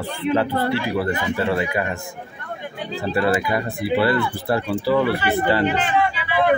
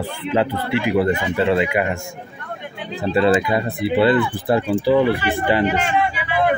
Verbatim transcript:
Los platos típicos de San Pedro de Cajas. San Pedro de Cajas y poder disfrutar con todos los visitantes.